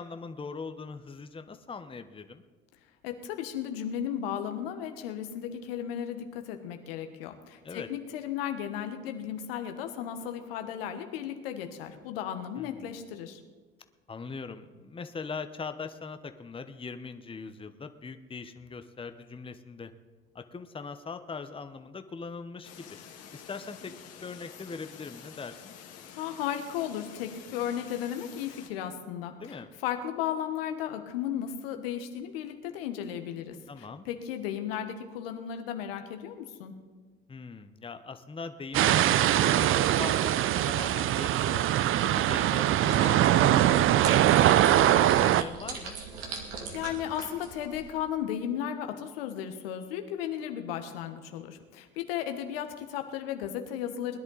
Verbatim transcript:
anlamın doğru olduğunu hızlıca nasıl anlayabilirim? E, tabii şimdi cümlenin bağlamına ve çevresindeki kelimelere dikkat etmek gerekiyor. Evet. Teknik terimler genellikle bilimsel ya da sanatsal ifadelerle birlikte geçer. Bu da anlamı Hmm, netleştirir. anlıyorum. Mesela çağdaş sanat akımları yirminci yüzyılda büyük değişim gösterdi cümlesinde. Akım sanatsal tarz anlamında kullanılmış gibi. İstersen teknik bir örnek de verebilirim. Ne dersin? Ha, harika olur. Teknik bir örnekle denemek iyi fikir aslında. Değil mi? Farklı bağlamlarda akımın nasıl değiştiğini birlikte de inceleyebiliriz. Tamam. Peki deyimlerdeki kullanımları da merak ediyor musun? Hmm, ya aslında deyimlerde kullanımlar bazen tamamen değişiyor. T D K'nın deyimlerde kullandığı bir örneğin var mı? Yani aslında T D K'nın deyimler ve atasözleri sözlüğü güvenilir bir başlangıç olur. Bir de edebiyat kitapları ve gazete yazıları